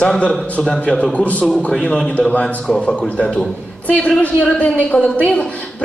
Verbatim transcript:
Сандер, студент п'ятого курсу Україно-Нідерландського факультету. Цей дружній родинний колектив